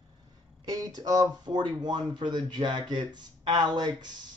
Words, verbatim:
eight of forty-one for the Jackets. Alex